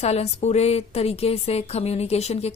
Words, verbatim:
silence पूरे तरीके से कम्युनिकेशन के